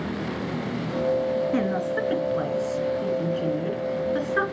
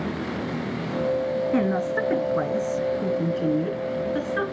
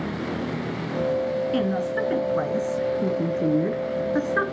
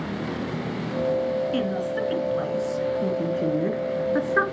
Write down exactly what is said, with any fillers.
In the second place, he continued, the